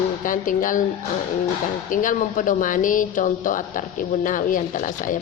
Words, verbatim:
Kan tinggal uh, kan tinggal mempedomani contoh at-tartibun nahwi yang telah saya